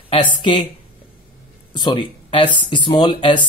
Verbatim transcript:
S K, sorry, S, small s